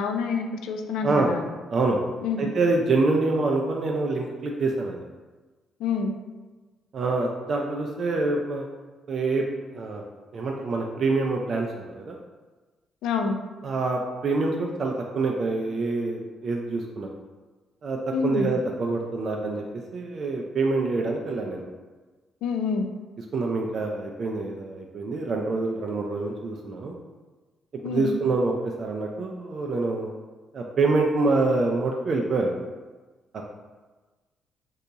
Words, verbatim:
అవును. ఇప్పుడు చూస్తున్నాను ఆ! గదా! అవును. హ్మ్. అయితే అది జెన్యూనేమో అనుకోని నేను లింక్ క్లిక్ జేశానది. హ్మ్. ఆ! దాంట్లో జూస్తే మ ఏ ఆహ్, ఏమంటారు మనకి ప్రీమియమ్ ప్లాన్స్ ఉంటాయి గదా! అవును. ఆ ప్రీమియమ్స్ గూడా చాలా తక్కువనే ప ఏ ఏది జూసుకున్నా. ఆ! తక్కువుంది హుహు. గదా! తక్కువ గొడుతుంది నాకని జెప్పేసి పేమెంట్ జేయడానికి వెళ్ళాను నేను. హ్మ్. హ్మ్. తీసుకుందాం ఇంకా అయిపోయింది ఏదో అయిపోయింది. రెండు రోజులు రెండు, మూడు రోజుల నుంచి చూస్తున్నాను. ఇప్పుడు హ్మ్. తీసుకుందాం ఒకటేసారి అన్నట్టు నేను ఆహ్, పేమెంట్ మా మోడ్‌కి వెళ్ళిపోయాను. అప్